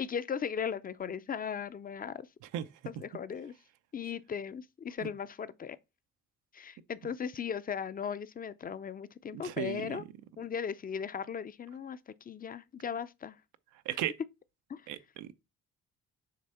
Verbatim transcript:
Y quieres conseguirle las mejores armas, los mejores ítems y ser el más fuerte. Entonces sí, o sea, no, yo sí me traumé mucho tiempo, pero Sí. un día decidí dejarlo y dije, no, hasta aquí ya, ya basta. Es que eh,